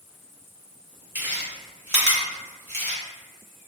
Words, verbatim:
(no speech)